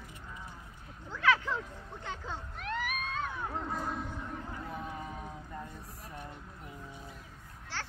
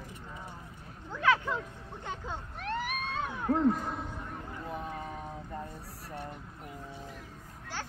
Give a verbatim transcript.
Look at Coach. Look at Coach. Wow, that is so cool. That's